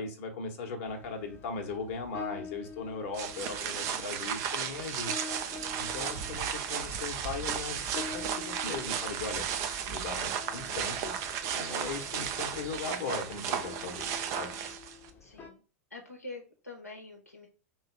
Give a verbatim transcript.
Aí você vai começar a jogar na cara dele, tá, mas eu vou ganhar mais, eu estou na Europa, eu não estou no Brasil, isso nem é justo. Então você não tem como sentar e eu não estou mesmo. Mas olha, me dá um tempo, é isso que você tem que jogar agora, como você tem que fazer, sabe? Sim, é porque também o que me